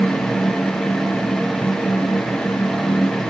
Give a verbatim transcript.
(no speech)